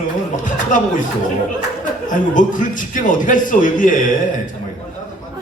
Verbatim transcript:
막 쳐다보고 있어. 아이고 뭐 그런 집게가 어디가 있어 여기에.